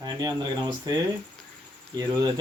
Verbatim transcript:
అండి అందరికీ నమస్తే. ఈరోజు అయితే